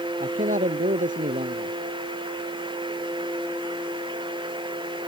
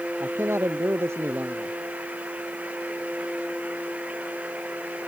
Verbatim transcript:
Akhirnya ada dua di sini bang.